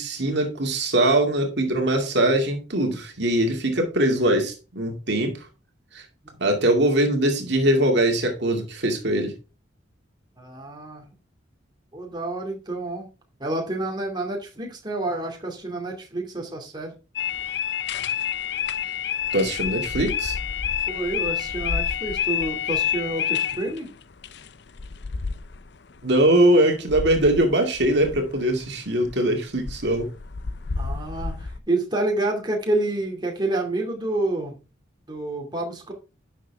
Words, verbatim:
piscina, com sauna, com hidromassagem, tudo. E aí ele fica preso lá esse- um tempo, até o governo decidir revogar esse acordo que fez com ele. Ah, pô, da hora então, ó. Ela tem na, na Netflix, né? Eu acho que eu assisti na Netflix essa série. Tô assistindo Netflix? Foi, eu assisti na Netflix. Tu, tu assistiu em outro streaming? Não, é que na verdade eu baixei, né, pra poder assistir, eu não tenho Netflix não. Ah, e tu tá ligado que aquele, que aquele amigo do, do Pablo Escobar.